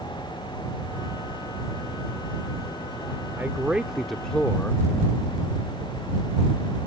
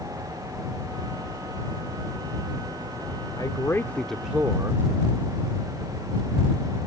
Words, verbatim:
I greatly deplore